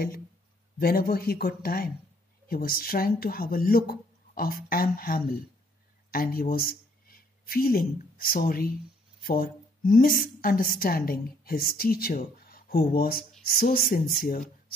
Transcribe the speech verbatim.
Whenever he got time, he was trying to have a look of Anne Hamel, and he was feeling sorry for misunderstanding his teacher, who was so sincere,